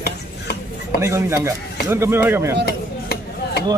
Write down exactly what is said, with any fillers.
அன்னைக்கு வந்தீங்க அங்க எதுவும் கம்மி வர கம்மியா